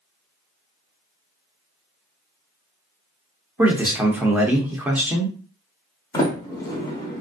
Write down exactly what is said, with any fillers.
Where did this come from, Letty? He questioned.